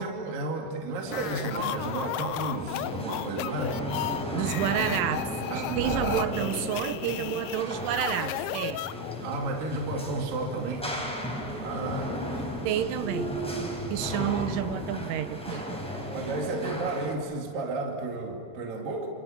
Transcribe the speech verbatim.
Dos Guararapes. Tem jaboatão só e tem jaboatão dos Guararapes. É. Ah, mas tem jaboatão só também? Ah. Tem também. Que chamam de jaboatão velho. Mas aí você tem parentes espalhados por Pernambuco?